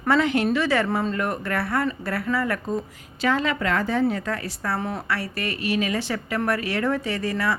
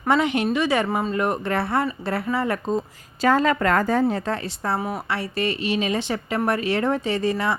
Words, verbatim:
మన హిందూ ధర్మంలో గ్రహ గ్రహణాలకు చాలా ప్రాధాన్యత ఇస్తాము. అయితే ఈ నెల సెప్టెంబర్ ఏడవ తేదీన